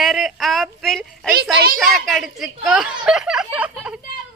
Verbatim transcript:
Apple சைஸா கடிச்சுக்கோ.